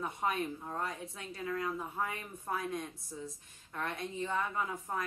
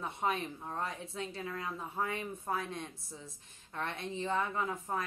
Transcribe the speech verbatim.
the home, all right? It's linked in around the home finances, all right? And you are going to find